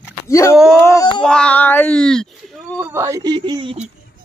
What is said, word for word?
ओ भाई, ओ भाई।